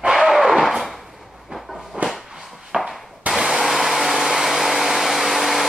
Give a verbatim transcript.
(no speech)